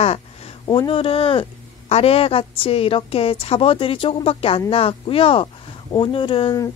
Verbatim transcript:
오늘은 아래에 같이 이렇게 잡어들이 조금밖에 안 나왔고요. 오늘은